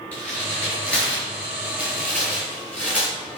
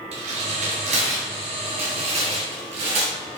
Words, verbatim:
(no speech)